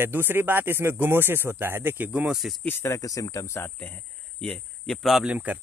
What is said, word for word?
दूसरी बात, इसमें गुमोसिस होता है। देखिए गुमोसिस, इस तरह के सिम्टम्स आते हैं, ये ये प्रॉब्लम करते